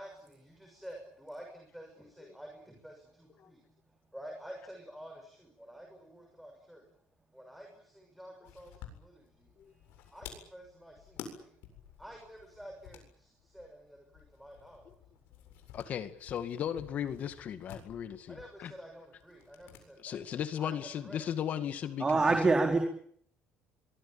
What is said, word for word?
ask me, you just said, do I confess? You say, I be confessing two creeds. Right? I tell you the honest truth. When I go to Orthodox Church, when I do Saint John Chrysostom liturgy, I confess my Nicene Creed. I never sat there and said any other creed to my knowledge. Okay, so you don't agree with this creed, right? Let me read it to you. I never said I don't agree. I never said so, so this is one you should. This is the one you should be. Oh, I can't. I get.